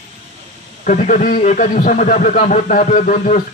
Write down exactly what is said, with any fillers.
कधी कधी एका दिवसामध्ये आपलं काम होत नाही, आपल्याला दोन दिवस